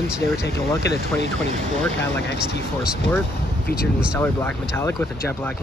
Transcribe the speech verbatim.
Today we're taking a look at a twenty twenty-four Cadillac X T four Sport featured in stellar black metallic with a jet black